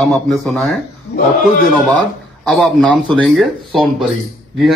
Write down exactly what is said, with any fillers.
नाम आपने सुना है और कुछ दिनों बाद अब आप नाम सुनेंगे सोनपरी। जी हाँ।